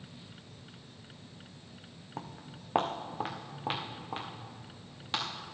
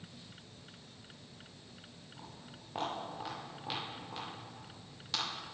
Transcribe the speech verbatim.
(no speech)